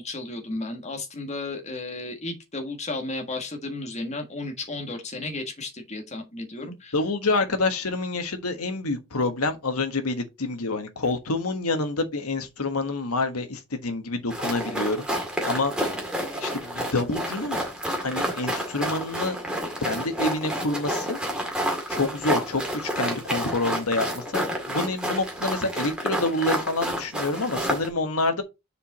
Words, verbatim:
çalıyordum ben. Aslında e, ilk davul çalmaya başladığımın üzerinden on üç on dört sene geçmiştir diye tahmin ediyorum. Davulcu arkadaşlarımın yaşadığı en büyük problem az önce belirttiğim gibi hani koltuğumun yanında bir enstrümanım var ve istediğim gibi dokunabiliyorum. Ama işte davulcunun hani enstrümanını kendi evine kurması çok zor, çok güç kendi konfor alanında yapması. Bu, bu noktada mesela elektro davulları falan düşünüyorum ama sanırım onlarda